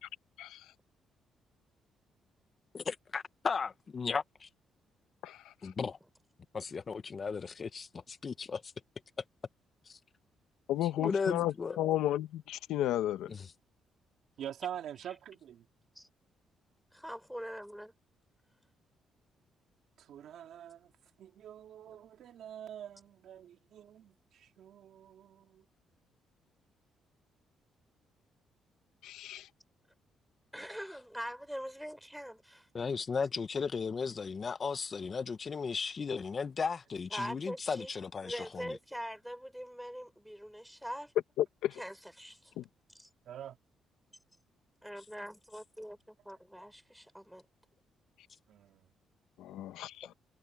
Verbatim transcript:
Ah, ja. Boah, was ja очень надо расхочется, speech was. بابا حکم از سامان هیچی نداره. یاسمن امشب کجایی؟ خم خونه بمونه. تو رفتی و دلم غمین شد. قرار بود امروز بریم کمپ. نه نه جوکر قرمز داری، نه آس داری، نه جوکر مشکی داری، نه ده داری، بعد چجوری صد و چهل و پنج تا رزرو خوندی؟ کرده بودیم بریم بیرون شهر کنسل شد. چرا؟ نه با توی اتفاق برش کش آمد. آه.